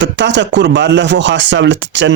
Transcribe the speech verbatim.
ብታተኩር ባለፈው ሐሳብ ልትጨነቅ